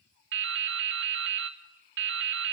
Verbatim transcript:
(no speech)